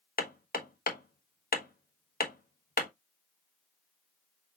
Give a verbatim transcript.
(no speech)